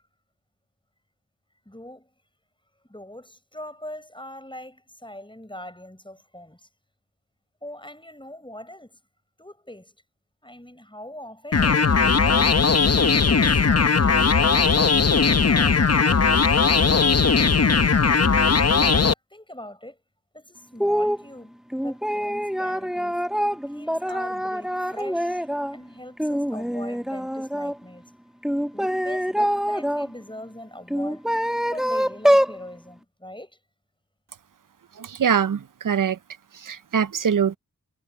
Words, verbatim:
Do Doorstoppers are like silent guardians of homes. Oh, and you know what else? Toothpaste. I mean, how often do we brush our teeth without checking if the toothpaste is clean? Think about it. It's a small tube that prevents cavities, cleans our breath fresh, and helps us avoid dentist nightmares. Toothpaste definitely deserves an award for daily life heroism, right? Yeah, correct. Absolutely.